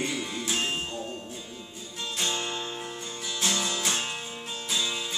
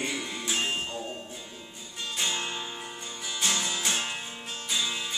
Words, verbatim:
home.